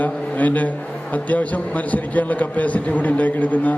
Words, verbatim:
അതിൻ്റെ അത്യാവശ്യം മത്സരിക്കാനുള്ള കപ്പാസിറ്റി കൂടി ഉണ്ടാക്കിയെടുക്കുന്ന